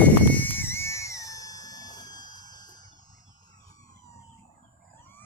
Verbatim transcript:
(no speech)